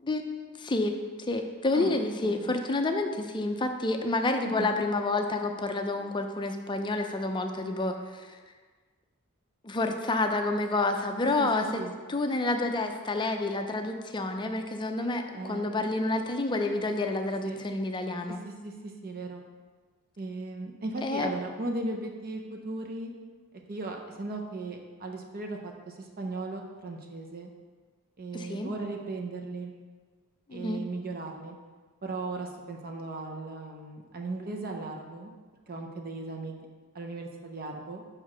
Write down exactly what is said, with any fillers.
Mhmm, sì, sì, devo dire di sì. Okay. Fortunatamente sì. Infatti magari tipo la prima volta che ho parlato con qualcuno in spagnolo è stato molto tipo forzata come cosa, Sì, però sì, sì. se tu nella tua testa levi la traduzione perché secondo me Okay. quando parli in un'altra lingua devi togliere la Sì. traduzione in Sì, sì, italiano. sì, sì, sì, è vero. Ehm, e infatti allora E uno dei miei obiettivi futuri è che io essendo che alle superiori ho fatto sia spagnolo che francese, ehm, vorrei Sì. riprenderli e Mh-mh. migliorarli. Però ora sto pensando al mhmm, all'inglese e all'arabo, perché ho anche degli esami d all'università di arabo